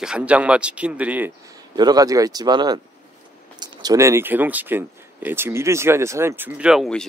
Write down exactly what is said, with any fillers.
간장맛 치킨들이 여러 가지가 있지만은 전에는 이 개동치킨, 예, 지금 이른 시간에 사장님 준비를 하고 계시